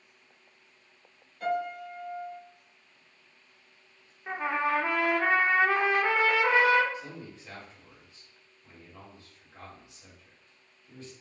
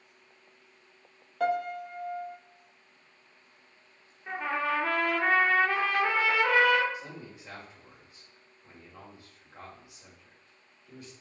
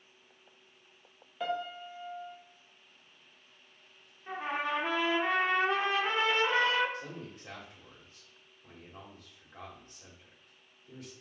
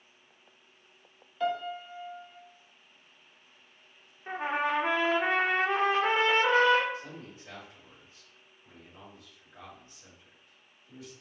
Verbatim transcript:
Some weeks afterwards, when he had almost forgotten the subject, he was